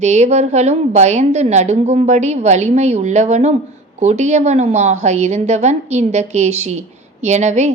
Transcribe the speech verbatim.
தேவர்களும் பயந்து நடுங்கும்படி வலிமை உள்ளவனும் கொடியவனுமாக இருந்தவன் இந்த கேசி. எனவே